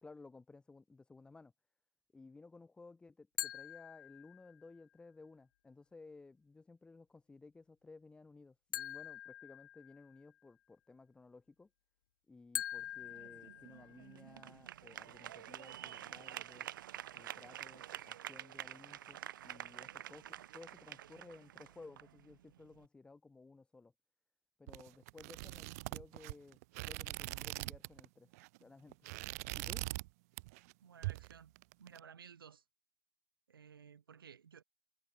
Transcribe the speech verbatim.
claro, lo compré en segun- de segunda mano. Y vino con un juego que, te- que traía el uno, el dos y el tres de una. Entonces yo siempre los consideré que esos tres venían unidos. Bueno, prácticamente vienen unidos por, por tema cronológico y porque tiene una línea eh, argumentativa que va desde el trato, acción de alimentos y eso, todo, se- todo se transcurre en tres juegos. Entonces yo siempre lo he considerado como uno solo. Pero después de eso me- creo que creo que me tendré que quedar con el tres, claramente. ¿Y tú? Buena elección. Mira, para mí el dos. Eh, porque yo